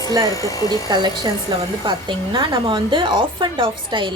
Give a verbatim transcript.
இருக்கக்கூடிய கலெக்ஷன்ஸில் வந்து பார்த்திங்கன்னா நம்ம வந்து ஆஃப் அண்ட் ஆஃப் ஸ்டைல்